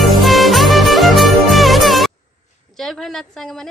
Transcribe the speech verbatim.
जय भाईनाथ सांगे माने